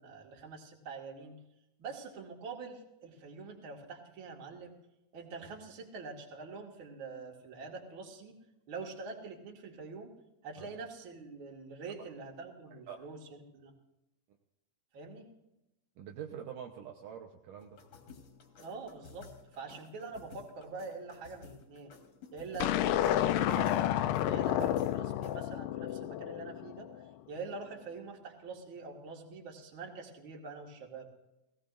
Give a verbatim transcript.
لخمس ست عيانين. بس في المقابل الفيوم انت لو فتحت فيها يا معلم، انت الخمسه سته اللي هتشتغل لهم في في العياده كلاس سي، لو اشتغلت الاثنين في الفيوم هتلاقي نفس الريت اللي هتاخده من الفلوس هنا. فاهمني؟ بتفرق طبعا في الاسعار وفي الكلام ده. اه بالظبط. فعشان كده انا بفكر بقى يا الا حاجه من الاثنين، يا الا مثلا في نفس المكان اللي انا فيه ده، يا الا اروح الفيوم افتح كلاس ايه او كلاس بي بس مركز كبير بقى انا والشباب.